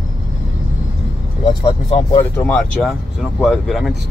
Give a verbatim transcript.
Ragazzi, fatemi fare un po' l'elettromarcia, eh? Se no qua veramente